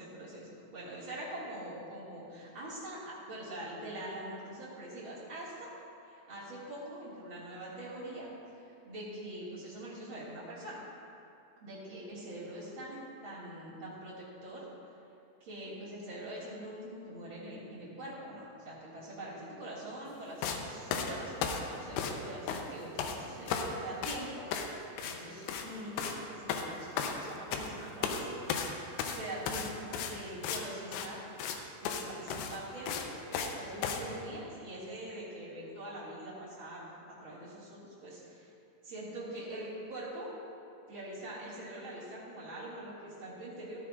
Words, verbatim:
ese proceso. Bueno, esa era como como hasta ah, bueno, o sea, de la las muertes sorpresivas, hasta hace poco entró una nueva teoría de que, pues eso me lo hizo saber una persona, de que el cerebro es tan tan tan protector que, pues, el cerebro es lo último que muere en el en el cuerpo, ¿no? O sea, te puede hacer parar si tu corazón, corazón, pues, corazón, corazón, digo, entonces, latiendo, entonces, mm, te da tiempo de procesar lo que está partiendo, días, y ese de que ver toda la vida pasar a través de esos ojos, pues, siento que el cuerpo le avisa el cerebro le avisa como al alma lo que está en tu interior.